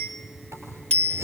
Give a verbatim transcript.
(no speech)